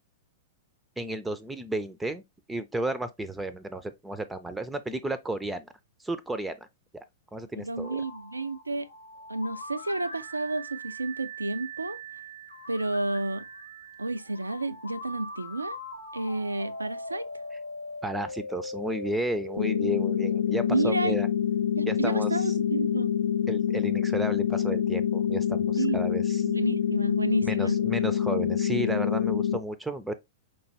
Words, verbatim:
en el dos mil veinte, y te voy a dar más pistas, obviamente, no va a ser, no va a ser tan malo. Es una película coreana, surcoreana, ya, con eso tienes todo ya. dos mil veinte, no sé si habrá pasado suficiente tiempo, pero... Uy, ¿será de, ya tan antigua? Eh, ¿Parasite? Parásitos, muy bien, muy bien, muy bien. Ya pasó, Bien, mira, ya ya, ya pasamos estamos tiempo. el, el inexorable paso del tiempo, ya estamos cada Sí, vez buenísima, buenísima. menos, menos jóvenes. Sí, la verdad me gustó mucho, me pare-